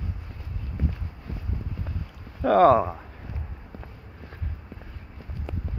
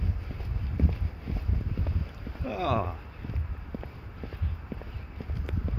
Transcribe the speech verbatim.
Oh.